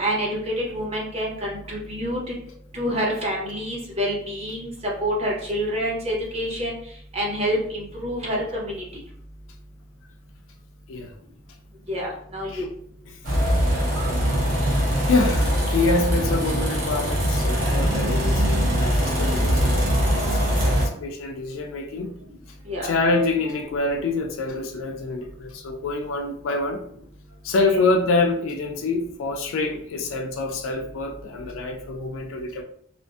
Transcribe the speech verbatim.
An educated woman can contribute to her family's well being, support her children's education, and help improve her community. Yeah. Yeah, now you. Yeah, key aspects of women empowerment participation and decision making, Yeah. challenging inequalities and self-resilience and independence. So going one by one, self-worth and agency, fostering a sense of self-worth and the right for women to determine